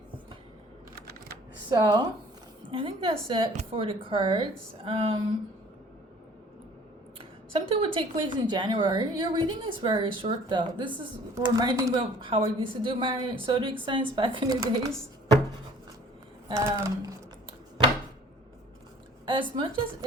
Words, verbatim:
So I think that's it for the cards. Um, something would take place in January. Your reading is very short though. This is reminding me of how I used to do my zodiac signs back in the days. Um, as much as